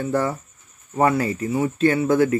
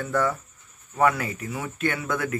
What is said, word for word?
എന്താ one eighty നൂറ്റി എൺപത് ഡിഗ്രി